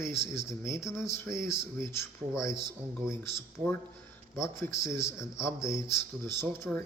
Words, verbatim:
phase is the maintenance phase, which provides ongoing support, bug fixes, and updates to the software